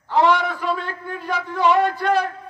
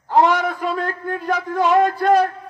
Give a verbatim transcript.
আমার শ্রমিক নির্যাতিত হয়েছে।